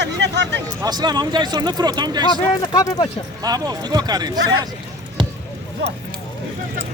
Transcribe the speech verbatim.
Aslan هم جایسو نفروت هم جایسو. کافی کافی باشه. محبوب نگاه کردیم.